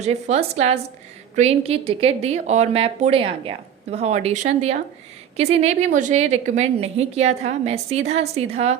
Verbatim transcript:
मुझे first class train की ticket दी और मैं पुणे आ गया, वहाँ ऑडिशन दिया। किसी ने भी मुझे रिकमेंड नहीं किया था, मैं सीधा सीधा